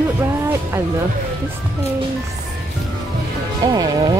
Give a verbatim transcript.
Right, I love this place. And